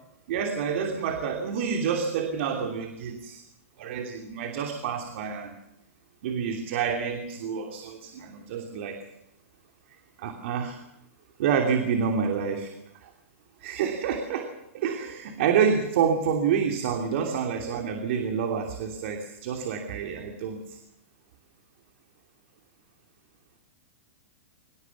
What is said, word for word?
Yes, now it doesn't matter. Even you just stepping out of your gate already, you might just pass by and maybe he's driving through or something and I'll just be like, uh-uh, where have you been all my life? I know you- from from the way you sound, you don't sound like someone that believe in love at first sight. Just like I, I don't.